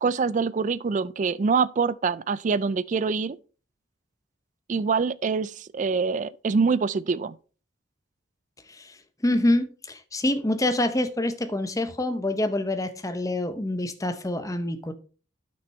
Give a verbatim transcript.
cosas del currículum que no aportan hacia donde quiero ir, igual es, eh, es muy positivo. Ujú. Sí, muchas gracias por este consejo. Voy a volver a echarle un vistazo a mi currículum